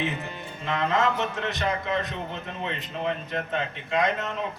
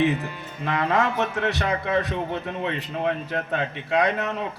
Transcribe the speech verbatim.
नाना पत्र शाखा शोभतन वैष्णवांच्या ताटी काय नानो